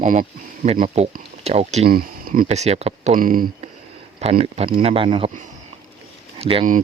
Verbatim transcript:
เอามาเม็ดมาปลูกจะเอากิ่งมันไปเสียบกับต้นพันธุ์พันธุ์หน้าบ้านนะครับเลี้ยง